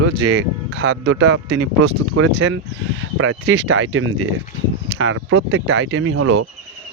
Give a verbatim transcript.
যে খাদ্যটা তিনি প্রস্তুত করেছেন প্রায় ত্রিশটা আইটেম দিয়ে, আর প্রত্যেকটা আইটেমই হলো